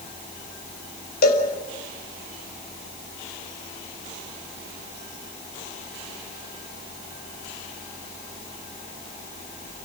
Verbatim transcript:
(no speech)